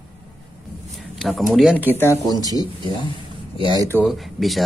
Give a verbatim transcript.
Nah, kemudian kita kunci ya, yaitu bisa